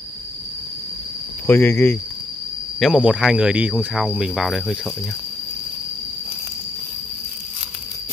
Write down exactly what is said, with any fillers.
Hơi ghê ghê. Nếu mà một hai người đi không sao, mình vào đây hơi sợ nhá.